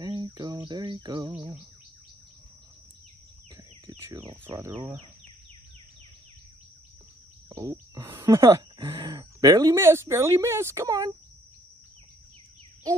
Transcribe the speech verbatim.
There you go, there you go. Okay, get you a little farther over. Oh, barely missed, barely missed. Come on.